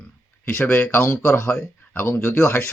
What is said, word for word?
হিসেবে কাউন্ট করা হয় এবং যদিও হাস্য